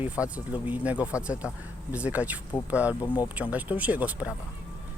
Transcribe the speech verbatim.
Jeżeli facet lubi innego faceta bzykać w pupę albo mu obciągać, to już jego sprawa.